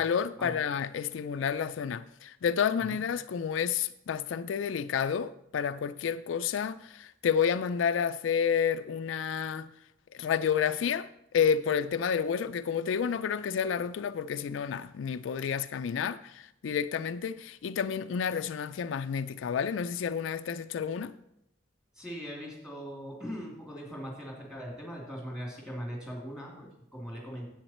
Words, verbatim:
calor para estimular la zona. De todas maneras, como es bastante delicado, para cualquier cosa te voy a mandar a hacer una radiografía eh, por el tema del hueso, que como te digo, no creo que sea la rótula porque si no, nada, ni podrías caminar directamente. Y también una resonancia magnética, ¿vale? No sé si alguna vez te has hecho alguna. Sí, he visto un poco de información acerca del tema. De todas maneras, sí que me han hecho alguna, porque como le he comentado